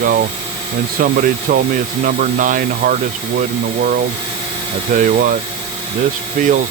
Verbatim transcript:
ago when somebody told me it's number nine hardest wood in the world. I tell you what, this feels